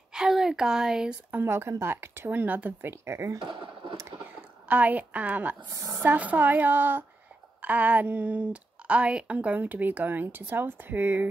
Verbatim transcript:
Hello guys, and welcome back to another video. I am Sapphire and I am going to be going to South Who